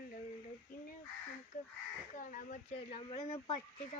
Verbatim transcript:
വീഡിയോക്കിന് നമുക്ക് കാണാൻ പറ്റില്ല. നമ്മളിന്ന് പച്ച